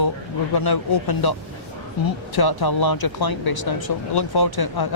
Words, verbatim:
We're now opened up to, to a larger client base now, so I look forward to it.